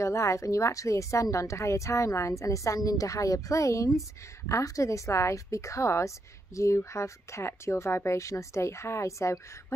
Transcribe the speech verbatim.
your life, and you actually ascend onto higher timelines and ascend into higher planes after this life because you have kept your vibrational state high. So